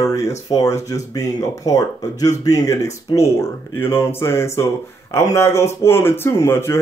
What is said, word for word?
as far as just being a part, just being an explorer. You know what I'm saying? So I'm not gonna spoil it too much. You'll